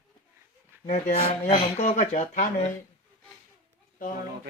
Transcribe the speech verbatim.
เนี่ยแต่ยังผมก็ก็จะท่าในตอน